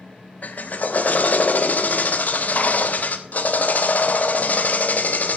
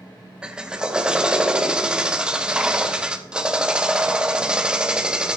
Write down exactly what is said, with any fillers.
(no speech)